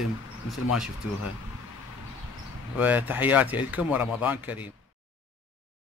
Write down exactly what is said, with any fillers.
مثل ما شفتوها. وتحياتي لكم ورمضان كريم.